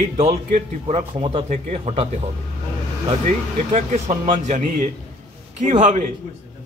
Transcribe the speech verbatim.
এই দলকে ত্রিপুরা ক্ষমতা থেকে হটাতে হবে। কাজেই এটাকে সম্মান জানিয়ে কিভাবে